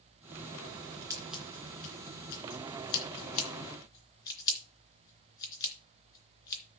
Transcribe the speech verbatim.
(no speech)